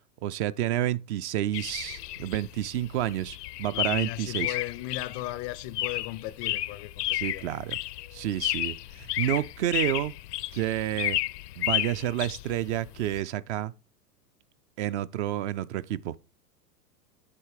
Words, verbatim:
O sea, tiene veintiséis, veinticinco años. Va para mira veintiséis. Si puede, mira, todavía sí puede competir en cualquier competición. Sí, claro. Sí, sí. No creo que vaya a ser la estrella que es acá en otro, en otro equipo.